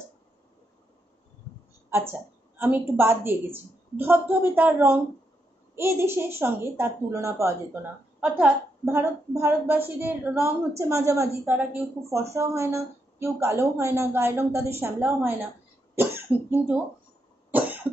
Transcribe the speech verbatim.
আচ্ছা, আমি একটু বাদ দিয়ে গেছি। ধবধবে তার রং, এ দেশের সঙ্গে তার তুলনা পাওয়া যেত না। অর্থাৎ ভারত ভারতবাসীদের রং হচ্ছে মাঝামাঝি, তারা কেউ খুব ফর্সাও হয় না, কেউ কালোও হয় না, গায়ের রং তাদের শ্যামলাও হয় না, কিন্তু